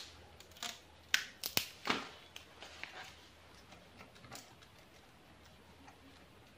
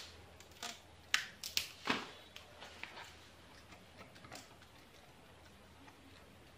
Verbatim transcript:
(no speech)